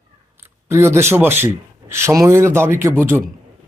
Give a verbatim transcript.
প্রিয় দেশবাসী, সময়ের দাবিকে বুঝুন।